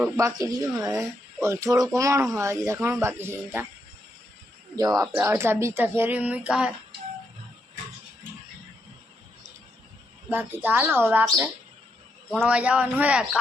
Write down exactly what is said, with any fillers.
બાકી રહ્યું હવે ઓલ થોડું કમાણું હોય હજી ઘણું બાકી છે ત્યાં જો આપણે અડધા બીતા ફેરવી મૂક્યા હે બાકી તો હાલો હવે આપણે ભણવા જવાનું હોય